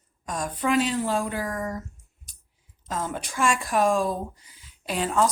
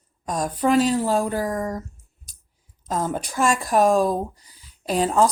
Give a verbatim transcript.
uh, front end loader, um, a track hoe, and also